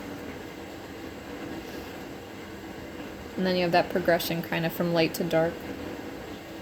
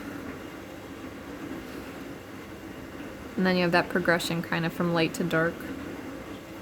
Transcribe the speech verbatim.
And then you have that progression kind of from light to dark.